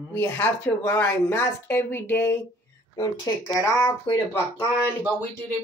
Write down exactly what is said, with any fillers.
We have to wear our mask every day. Don't take it off, put it back on. But we did it